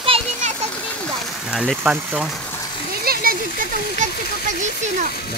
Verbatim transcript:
kay din na sa green ball. Nalipan to. Dili lagi katong ikan si Papa J C no.